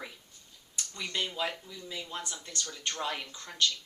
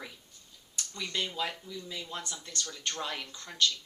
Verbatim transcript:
We may want we may want something sort of dry and crunchy.